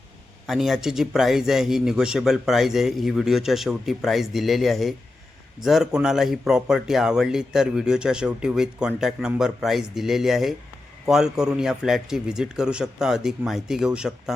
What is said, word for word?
आणि याची जी प्राइस आहे ही निगोशिएबल प्राइस आहे। ही व्हिडिओच्या शेवटी प्राइस दिलेली आहे। जर कोणाला ही प्रॉपर्टी आवडली तर व्हिडिओच्या शेवटी विथ कॉन्टॅक्ट नंबर प्राइस दिलेली आहे, कॉल करून या फ्लॅटची व्हिजिट करू शकता, अधिक माहिती घेऊ शकता।